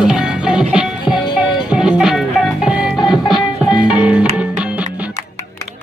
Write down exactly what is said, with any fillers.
(no speech)